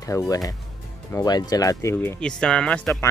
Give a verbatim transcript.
बैठा हुआ है मोबाइल चलाते हुए। इस समय मस्त